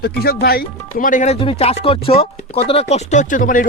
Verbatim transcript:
তো কৃষক ভাই, তোমার এখানে তুমি চাষ করছো, কতটা কষ্ট হচ্ছে তোমার এই